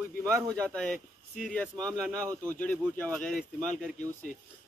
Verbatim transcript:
कोई बीमार हो जाता है, सीरियस मामला ना हो तो जड़ी बूटियाँ वगैरह इस्तेमाल करके उससे